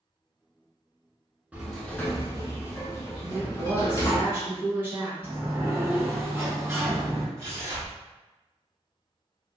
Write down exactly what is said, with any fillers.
It was a rash and foolish act.